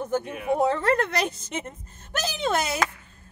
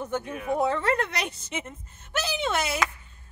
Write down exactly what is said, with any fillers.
was looking yeah. for renovations. But anyways,